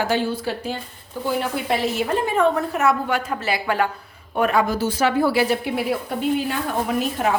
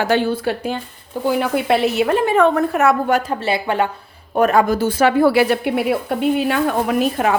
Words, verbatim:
ज़्यादा यूज़ करते हैं, तो कोई ना कोई पहले ये वाला मेरा ओवन ख़राब हुआ था ब्लैक वाला, और अब दूसरा भी हो गया, जबकि मेरे कभी भी ना ओवन नहीं ख़राब